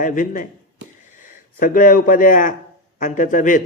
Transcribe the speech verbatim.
काय भिन्न आहे. सगळ्या उपाध्या आणि त्याचा भेद